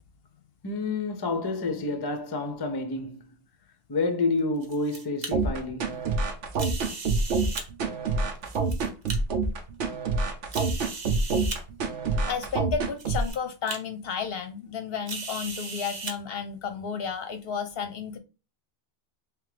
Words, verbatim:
Hmm, Southeast Asia, that sounds amazing. Where did you go specifically? I spent a good chunk of time in Thailand, then went on to Vietnam and Cambodia. It was an inc-